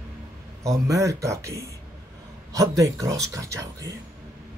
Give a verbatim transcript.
America की हदें cross कर जाओगे।